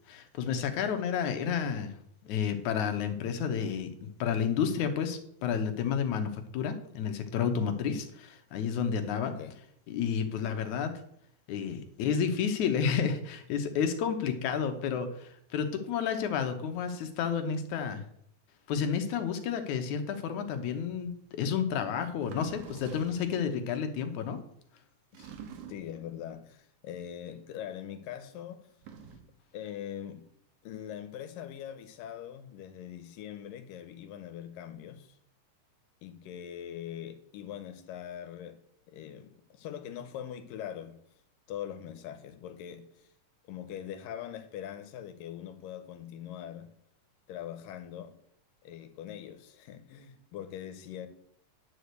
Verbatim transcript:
Pues me sacaron, era, era eh, para la empresa de, para la industria, pues, para el tema de manufactura en el sector automotriz. Ahí es donde Ok. andaba. Y pues la verdad, eh, es difícil, eh, Es, es complicado, pero, pero ¿tú cómo lo has llevado? ¿Cómo has estado en esta, pues en esta búsqueda que de cierta forma también es un trabajo? No sé, pues de todos modos hay que dedicarle tiempo, ¿no? Sí, es verdad. Eh, claro, en mi caso, eh, la empresa había avisado desde diciembre que hab- iban a haber cambios y que iban a estar, eh, solo que no fue muy claro todos los mensajes, porque como que dejaban la esperanza de que uno pueda continuar trabajando eh, con ellos, porque decía